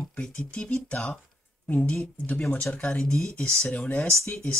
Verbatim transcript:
competitività, quindi dobbiamo cercare di essere onesti e